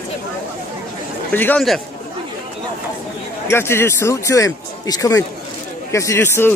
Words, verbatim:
Where's he gone, Dev? You have to do salute to him. He's coming. You have to do salute.